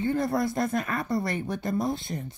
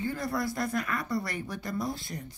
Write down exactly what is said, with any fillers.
universe doesn't operate with emotions.